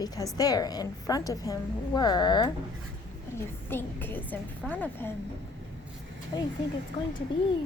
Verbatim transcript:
because there in front of him were, what do you think is in front of him? What do you think it's going to be?